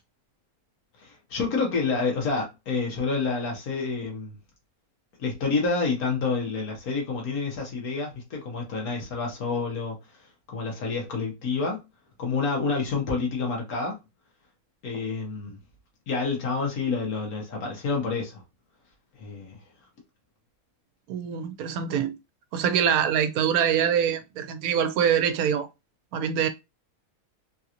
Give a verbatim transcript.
Yo creo que la, o sea, eh, yo creo que la, la, se- eh, la historieta y tanto el de la serie como tienen esas ideas, ¿viste? Como esto de nadie salva solo, como la salida es colectiva, como una, una visión política marcada. Eh, y al chabón sí lo, lo- lo desaparecieron por eso. Eh, Uh, interesante. O sea que la, la dictadura de allá de, de Argentina igual fue de derecha, digamos. Más bien de...